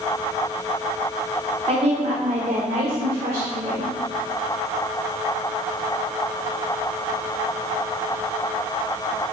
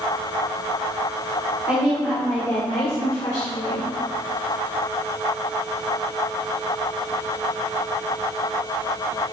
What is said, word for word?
I came out of my bed nice and frustrated.